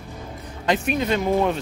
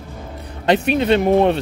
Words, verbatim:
I think of it more of a